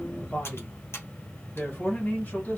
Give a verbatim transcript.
body. Therefore, an angel does